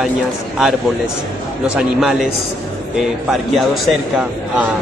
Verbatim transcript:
montañas, árboles, los animales eh, parqueados cerca a